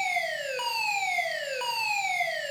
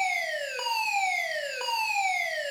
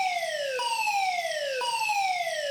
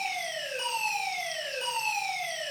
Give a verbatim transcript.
(no speech)